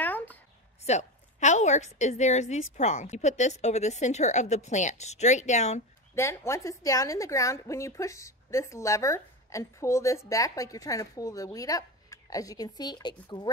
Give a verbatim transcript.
So how it works is there's these prongs. You put this over the center of the plant, straight down. Then once it's down in the ground, when you push this lever and pull this back like you're trying to pull the weed up, as you can see, it grabs